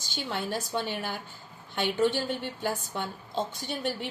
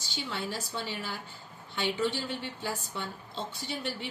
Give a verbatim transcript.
ची minus one येणार, hydrogen will be plus one, oxygen will be